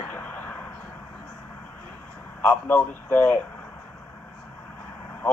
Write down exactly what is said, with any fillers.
I've noticed that